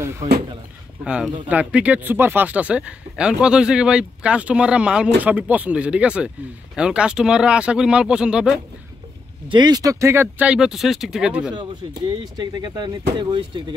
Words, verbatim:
হ্যাঁ picket super fast আছে। এখন কথা হয়েছে কি ভাই, কাস্টমাররা মাল মূল সবই পছন্দ হয়েছে, ঠিক আছে। এখন কাস্টমাররা আশা করি মাল পছন্দ হবে, যেই স্টক থেকে চাইবে তো সেই স্টক থেকে দিবেন। অবশ্যই যেই স্টক থেকে তারা নিতে চাইবে ওই স্টক থেকে